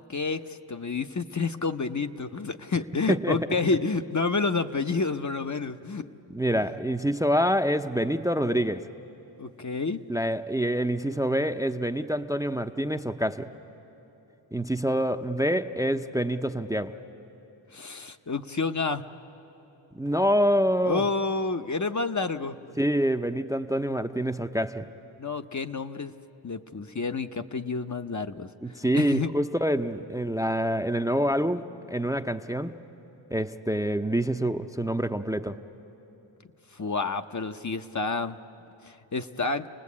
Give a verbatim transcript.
qué éxito, me dices tres con Benito. Ok, dame los apellidos por lo menos. Mira, inciso A es Benito Rodríguez. Ok. La, y el inciso B es Benito Antonio Martínez Ocasio. Inciso D es Benito Santiago. Opción A. No. Oh, era más largo. Sí, Benito Antonio Martínez Ocasio. No, qué nombres le pusieron y qué apellidos más largos. Sí, justo en, en, la, en el nuevo álbum, en una canción, este, dice su, su nombre completo. Fuá, pero sí está, está